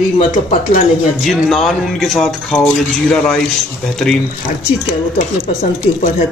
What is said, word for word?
मतलब पतला नहीं है जी। नान उनके साथ खाओ या जीरा राइस बेहतरीन, हर चीज़ का वो तो अपने पसंद के ऊपर है।